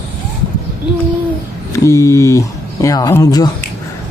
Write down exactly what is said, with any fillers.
E ya, amujo.